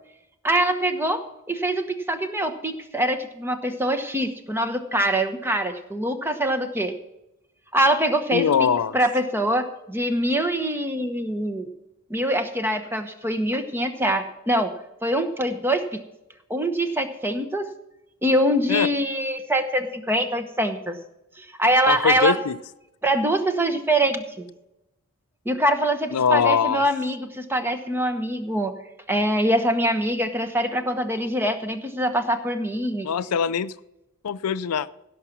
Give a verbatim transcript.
Aí ela pegou e fez o Pix, só que, meu, o Pix era tipo uma pessoa X, tipo, o nome do cara, era um cara, tipo, Lucas, sei lá do quê. Aí ela pegou, fez o Pix pra Nossa. pessoa de mil e... mil, acho que na época acho que foi mil e quinhentos reais. Não, foi um, foi dois Pix. Um de setecentos e um de Hum. setecentos e cinquenta, oitocentos. Aí ela, Ah, foi aí dois ela, Pix. pra duas pessoas diferentes. E o cara falou assim, eu preciso pagar esse meu Nossa. amigo, preciso pagar esse meu amigo. É, e essa minha amiga transfere pra conta dele direto, nem precisa passar por mim. Nossa, ela nem desconfiou de nada.